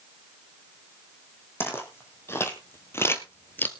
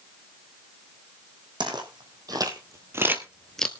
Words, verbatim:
(no speech)